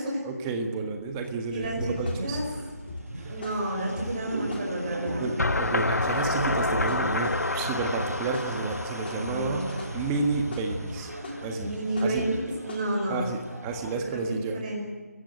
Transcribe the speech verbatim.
Ok, bolones, aquí se leen borrachos. No, las chiquitas no me acuerdo, claro. Aquí las chiquitas tienen un nombre súper particular que se los llama mini babies. Así, mini así, babies. No, no. Así, así las conocí yo.